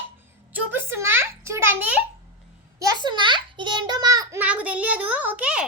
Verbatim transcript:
చూపిస్తున్నా చూడండి. ఎస్ ఉన్నా ఇదేంటో మా నాకు తెలియదు. ఓకే